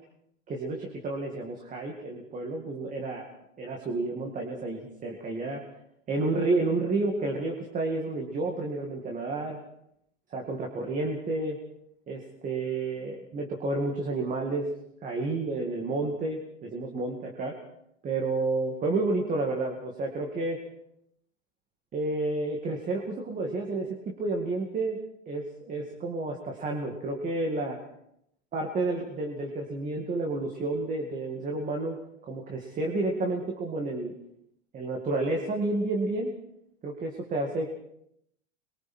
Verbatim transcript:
que siendo chiquito le decíamos hike en el pueblo, pues era, era subir montañas ahí cerca, ya en un río, en un río, que el río que está ahí es donde yo aprendí realmente a nadar, o sea, contracorriente, este, me tocó ver muchos animales ahí en el monte, decimos monte acá, pero fue muy bonito la verdad, o sea, creo que Eh, crecer, justo como decías, en ese tipo de ambiente es, es como hasta sano. Creo que la parte del, del, del crecimiento, la evolución de, de un ser humano, como crecer directamente como en, el, en la naturaleza, bien, bien, bien, creo que eso te hace